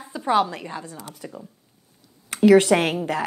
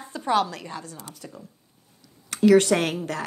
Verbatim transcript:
the problem that you have as an obstacle. You're saying that